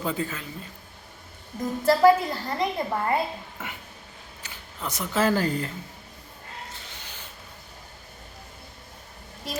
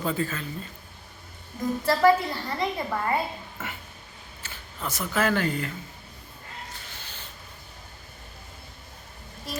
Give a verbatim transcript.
चपाती खाईल मी. दूध चपाती लहान आहे का बाळ आहे का? असं काय नाहीये.